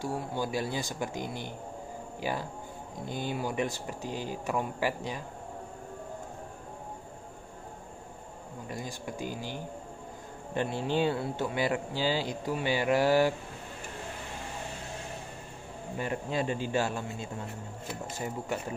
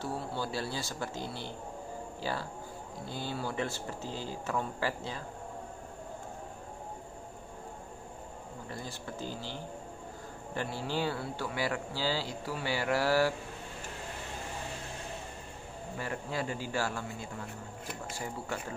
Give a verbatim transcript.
Itu modelnya seperti ini ya. Ini model seperti trompet ya. Modelnya seperti ini. Dan ini untuk mereknya itu merek mereknya ada di dalam ini teman-teman. Coba saya buka terlebih